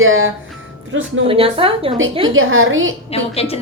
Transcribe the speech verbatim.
Ya, terus nunggu ternyata nyamuknya tiga hari nyamuknya